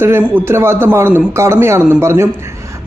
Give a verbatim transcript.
ഉത്തരവാദിത്തമാണെന്നും കടമയാണെന്നും പറഞ്ഞു.